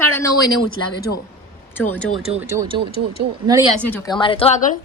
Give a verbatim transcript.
સાડા નવ હોય ને એવું જ લાગે. જો જો જો જો જો જો જો જો નળિયા છે. જો કે અમારે તો આગળ